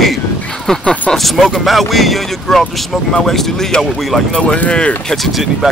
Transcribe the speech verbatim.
Smoking my weed, you and your girl out there smoking my weed. I used to leave y'all with weed. Like, you know what, here, catch a jitney back.